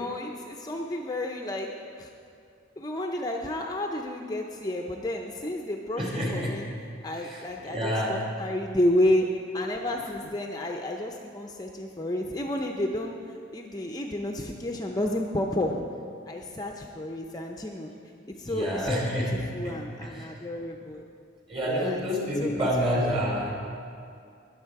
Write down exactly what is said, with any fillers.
know, it's, it's something very like, we wonder like, how, how did we get here? But then since they brought it for me, I like I just got Yeah. carried away, and ever since then I, I just keep on searching for it. Even if they don't, if the if the notification doesn't pop up, I search for it, and you know, it's so it's so Yeah. beautiful and, and adorable. Yeah, Yeah, those, it's, those it's so baby beautiful. bangers are